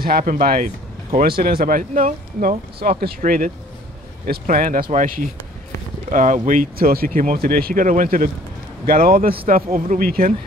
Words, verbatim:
It happened by coincidence? About no, no, it's orchestrated. It's planned. That's why she uh, waited till she came home today. She could have went to the, got all this stuff over the weekend.